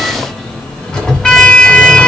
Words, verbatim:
(no speech)